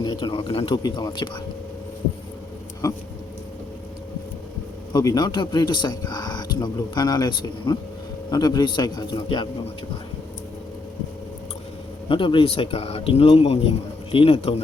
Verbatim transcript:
နဲ့ကျွန်တော်ကလန်ထုတ်ပေးသွားမှာဖြစ်ပါတယ်ဟုတ်ဟုတ်ပြီနောက်ထပ် braid side ကကျွန်တော်ဘယ်လိုဖမ်းထားလဲဆိုရင်နော်နောက်ထပ် braid side ကကျွန်တော်ပြပြီးတော့မှာဖြစ်ပါတယ်နောက်ထပ် braid side ကဒီနှလုံးပုံချင်းမှာ၄နဲ့၃